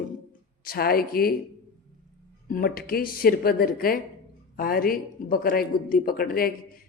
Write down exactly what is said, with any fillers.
छाय की मटकी सिर पर धर के आ रही, बकरा गुद्दी पकड़ रही